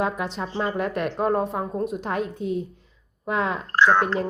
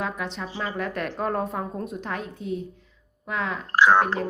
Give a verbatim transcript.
ว่ากระชับมากแล้วแต่ก็รอฟังโค้งสุดท้ายอีกทีว่าจะเป็นยังไง